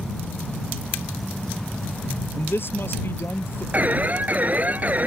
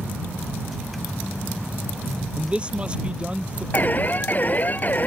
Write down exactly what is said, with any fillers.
And this must be done for